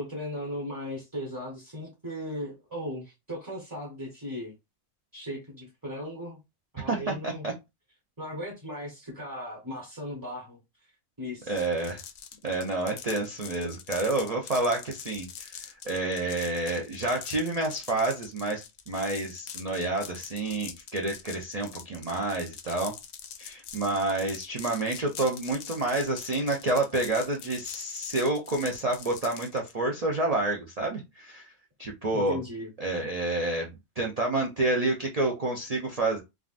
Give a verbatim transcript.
Tô treinando mais pesado sim, porque ou tô cansado desse shape de frango. Aí não, não aguento mais ficar amassando barro nisso. É, é, não, é tenso mesmo, cara. Eu vou falar que assim, é, já tive minhas fases mais, mais noiadas, assim, querer crescer um pouquinho mais e tal. Mas ultimamente eu tô muito mais assim naquela pegada de se eu começar a botar muita força, eu já largo, sabe? Tipo, Entendi. é, é, tentar manter ali o que que eu consigo fazer.